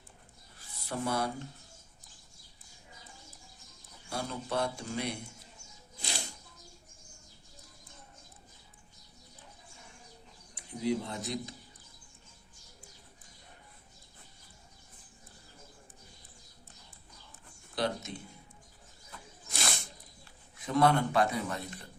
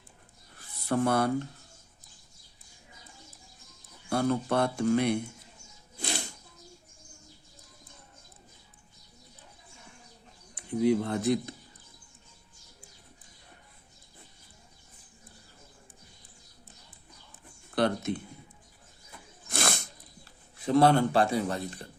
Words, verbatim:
समान अनुपात में विभाजित करती है, समान अनुपात में विभाजित करती है।